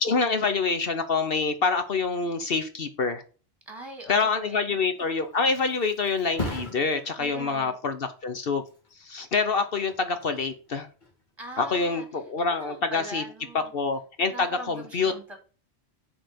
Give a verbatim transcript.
Checking ng evaluation ako may parang ako yung safekeeper. Ay, Pero ang okey. evaluator yung ang evaluator yung line leader tsaka yung Mm. mga production soup. Pero ako yung taga-collate. Ako yung Ah, parang oo pala taga-safekeep 'no. ako and taga-compute. Nakaproduksyon ta